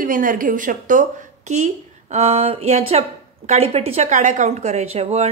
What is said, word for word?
winner घेऊ शकतो की याच्या काडीपेटीच्या काड्या काउंट करायच्या वन